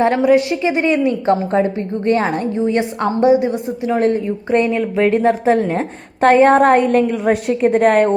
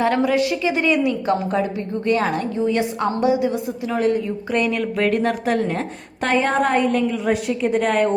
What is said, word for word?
താരം റഷ്യക്കെതിരെ നീക്കം കടുപ്പിക്കുകയാണ്. U S അമ്പത് ദിവസത്തിനുള്ളിൽ യുക്രൈനിൽ വെടിനിർത്തലിന് തയ്യാറായില്ലെങ്കിൽ റഷ്യക്കെതിരായ